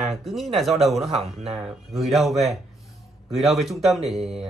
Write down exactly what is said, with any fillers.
À, cứ nghĩ là do đầu nó hỏng là gửi đầu về gửi đầu về trung tâm để